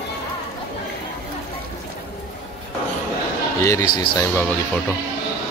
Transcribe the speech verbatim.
ये ऋषि साईं बाबा की फोटो।